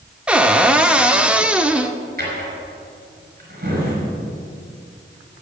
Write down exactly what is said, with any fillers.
(no speech)